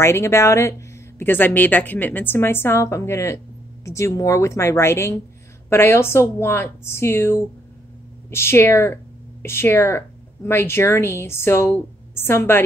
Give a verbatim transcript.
writing about it because I made that commitment to myself. I'm going to do more with my writing, but I also want to share share my journey so somebody